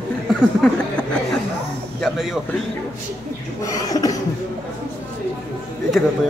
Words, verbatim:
Ya me dio frío. Es que no estoy